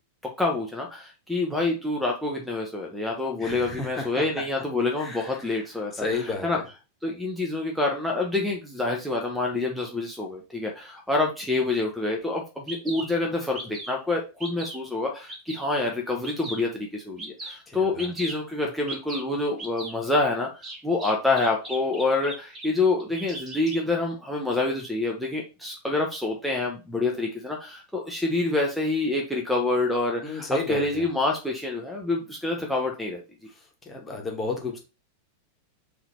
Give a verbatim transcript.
पक्का पूछना कि भाई तू रात को कितने बजे सोया था? या तो वो बोलेगा कि मैं सोया ही नहीं या तो बोलेगा मैं बहुत लेट सोया था। सही है बात ना? है। तो इन चीज़ों के कारण ना अब देखिए ज़ाहिर-सी बात है मान लीजिए आप दस बजे सो गए, ठीक है? और आप छह बजे उठ गए तो अब अपनी ऊर्जा के अंदर फ़र्क देखना आपको खुद महसूस होगा कि हाँ यार रिकवरी तो बढ़िया तरीके से हुई है। क्या तो इन बात है! चीज़ों के करके बिल्कुल वो जो अ, मज़ा है ना वो आता है आपको और ये जो देखिए ज़िंदगी के अंदर हम हमें मज़ा भी तो चाहिए। अब देखिए स अगर आप सोते हैं बढ़िया तरीके से ना तो शरीर वैसे ही एक रिकवर्ड और हुँ, सही आप कह बात लीजिए कि है। मांसपेशियाँ जो है ब उसके अंदर थकावट नहीं रहती। जी। क्या बात है! बहुत खूब